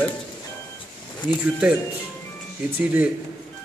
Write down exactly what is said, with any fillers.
Një qytet i cili